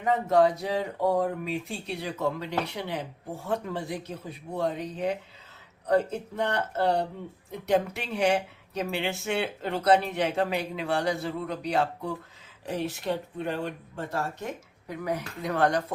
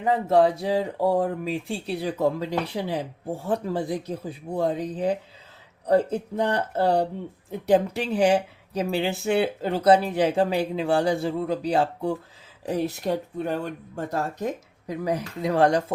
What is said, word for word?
ना गाजर और मेथी के जो कॉम्बिनेशन है बहुत मज़े की खुशबू आ रही है। इतना टेम्पटिंग है कि मेरे से रुका नहीं जाएगा। मैं एक निवाला ज़रूर अभी आपको इसका पूरा वो बता के फिर मैं एक निवाला